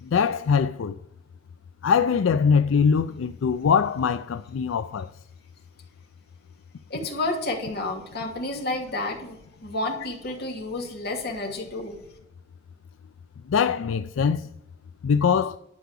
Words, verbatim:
That's helpful. I will definitely look into what my company offers. It's worth checking out. Companies like that want people to use less energy too. That makes sense because